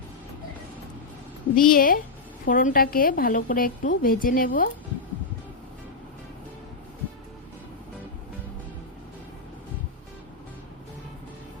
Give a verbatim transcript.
দিয়ে ফোড়নটাকে ভালো করে একটু ভেজে নেব।